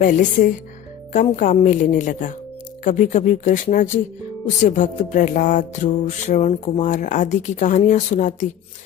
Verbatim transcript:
पहले से कम काम में लेने लगा। कभी कभी कृष्णा जी उसे भक्त प्रहलाद, ध्रुव, श्रवण कुमार आदि की कहानियां सुनाती